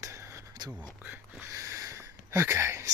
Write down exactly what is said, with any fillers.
to walk. Okay.